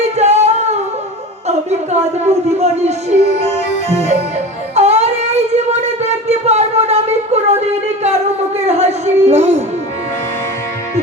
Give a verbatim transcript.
আমি কাঁদবো দিবানিশি, আর এই জীবনে দেখতে পারবো না আমি কোনোদিনই কারো মুখের হাসি।